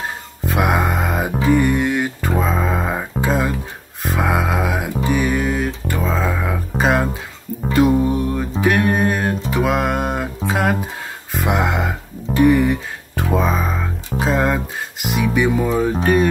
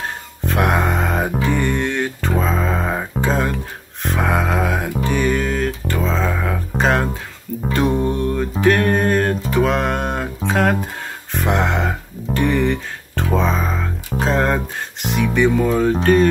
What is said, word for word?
Fa, deux, trois, quatre. Fa, deux, trois, quatre. Do, deux, trois, quatre. Fa, deux, trois, quatre. Si bémol, deux.